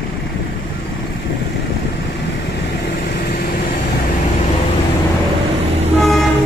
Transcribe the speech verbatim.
(no speech)